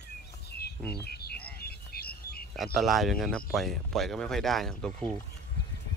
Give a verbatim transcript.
อืมอันตรายเหมือนกันนะปล่อยปล่อยก็ไม่ค่อยได้นะตัวผู้